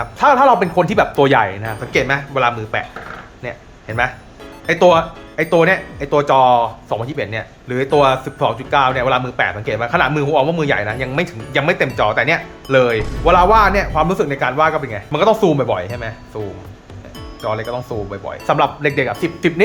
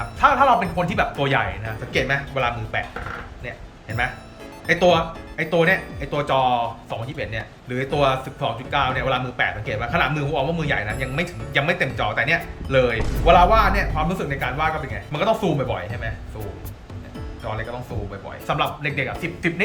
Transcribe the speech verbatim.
ถ้าถ้าเราเป็นคนที่แบบตัวใหญ่นะสังเกตไหมเวลามือแปะเนี่ยเห็นไหมไอตัวไอตัวเนี้ยไอตัวจอสองพันยี่สิบเอ็ดเนี่ยหรือไอตัว สิบสองจุดเก้า เนี่ยเวลามือแปะสังเกตว่าขนาดมือหัวว่ามือใหญ่นะยังไม่ถึงยังไม่เต็มจอแต่เนี้ยเลยเวลาวาดเนี่ยความรู้สึกในการวาดก็เป็นไงมันก็ต้องซูมบ่อยๆใช่ไหมซูมจอเล็กก็ต้องซูมบ่อยๆสำหรับเด็กๆอ่ะสิบ สิบ